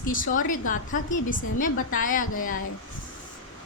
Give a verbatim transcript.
की शौर्य गाथा के विषय में बताया गया है।